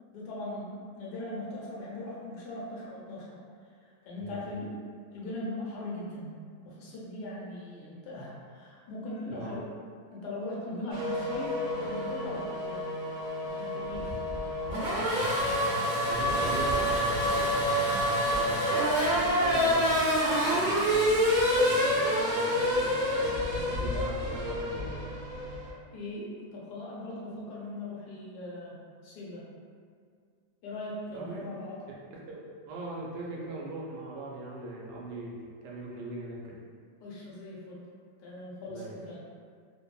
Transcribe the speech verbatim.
ده طبعًا نادرًا لمّا تحصل، بيحبوها أكتر في شهر حداشر حداشر لإن أنت عارف ال الجونة بيبقى حَر جدًا، وفي الصيف دي يعني أنت ممكن لو ح آه. أنت لو رُحت الجونة عشان تصيف هتتبل على طول من التكييف. إيه طب خلا أنا برضه بافكّر إن أنا أروح ال الصيف ده، إيه رأيك طب نروح مع ماشي، بعض؟ نتفق آه، نتفق كده ونروح مع بعض يا عم نقضّي كام يوم حلوين هناك كده. قشطة زي الفل، تمام خلاص زي الفل. اتفقنا.